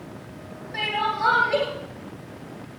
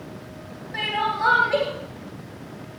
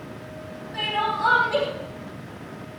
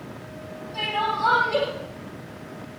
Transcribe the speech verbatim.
They don't love me.